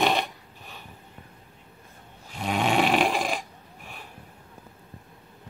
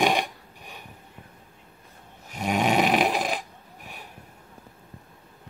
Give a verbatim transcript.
(no speech)